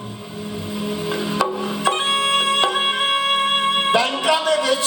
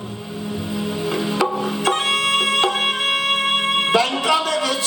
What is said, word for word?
ਬੈਂਕਾਂ ਦੇ ਵਿੱਚ